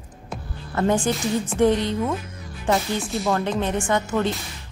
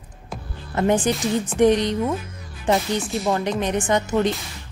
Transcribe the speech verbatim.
अब मैं इसे ट्रीट्स दे रही हूँ ताकि इसकी बॉन्डिंग मेरे साथ थोड़ी